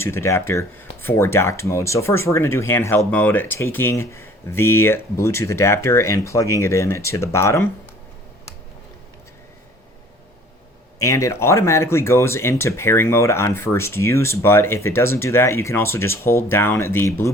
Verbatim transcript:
Bluetooth adapter for docked mode. So first we're going to do handheld mode, taking the Bluetooth adapter and plugging it in to the bottom. And it automatically goes into pairing mode on first use, but if it doesn't do that, you can also just hold down the blue